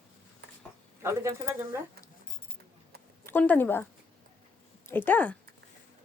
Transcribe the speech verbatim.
কোনটা নিবা? এটা